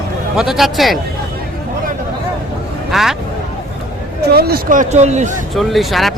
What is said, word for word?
কত চাচ্ছেন? হ্যাঁ চল্লিশ করে চল্লিশ চল্লিশ আর